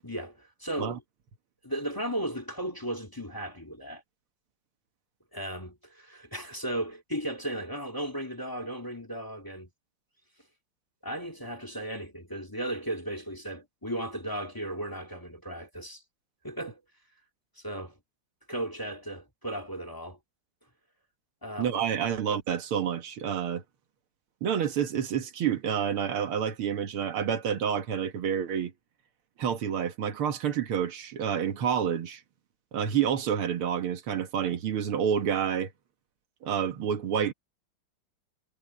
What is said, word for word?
Yeah. So well, the, the problem was the coach wasn't too happy with that. Um, so he kept saying like, "Oh, don't bring the dog, don't bring the dog," and I didn't have to say anything because the other kids basically said, "We want the dog here. We're not coming to practice." So the coach had to put up with it all. Um, no, I, I love that so much. Uh, no, and it's it's it's, it's cute, uh, and I I like the image, and I, I bet that dog had like a very healthy life. My cross country coach uh, in college, uh, he also had a dog, and it's kind of funny. He was an old guy, uh, like white